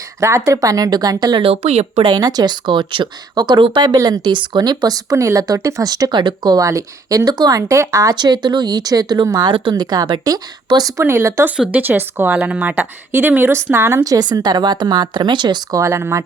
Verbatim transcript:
రాత్రి పన్నెండు గంటల లోపు ఎప్పుడైనా చేసుకోవచ్చు. ఒక రూపాయి బిళ్ళను తీసుకొని పసుపు నీళ్ళతోటి ఫస్ట్ కడుక్కోవాలి. ఎందుకు అంటే ఆ చేతులు ఈ చేతులు మారుతుంది కాబట్టి పసుపు నీళ్ళతో శుద్ధి చేసుకోవాలన్నమాట. ఇది మీరు స్నానం చేసిన తర్వాత మాత్రమే చేసుకోవాలన్నమాట.